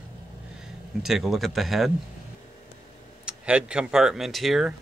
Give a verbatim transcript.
And take a look at the head. Head compartment here.